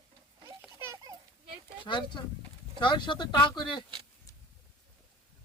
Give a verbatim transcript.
চায়ের সাথে টা করে